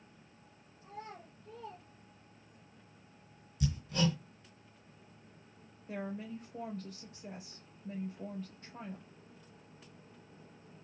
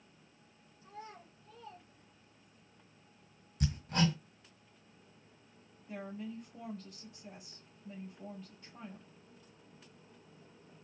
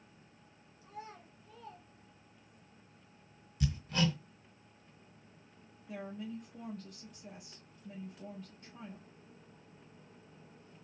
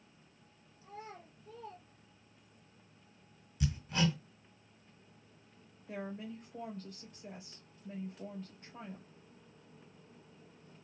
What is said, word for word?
There are many forms of success, many forms of triumph.